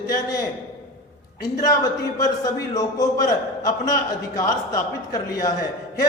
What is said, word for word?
ने इंद्रावती पर सभी लोगों पर अपना अधिकार स्थापित कर लिया है।